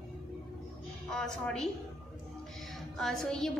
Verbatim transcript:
sorry so ये